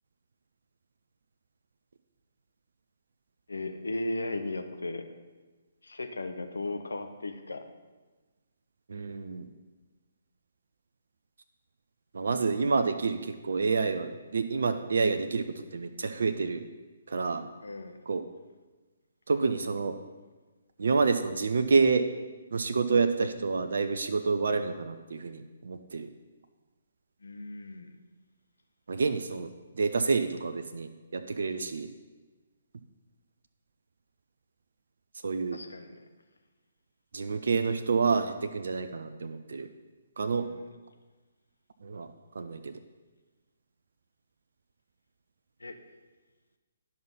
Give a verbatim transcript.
で、エーアイ によって世界がどう変わっていくか。うん。まあ、まず今できる結構 エーアイ は、で、今 エーアイ ができることってめっちゃ増えてるから、うん。こう、特にその、今までその事務系の仕事をやってた人はだいぶ仕事を奪われるのかなっていうふうに思ってる。うん。まあ、現にそのデータ整理とかは別にやってくれるし、そういう確かに。事務系の人は減ってくんじゃないかなって思ってる。他の、うん。わかんないけど。え、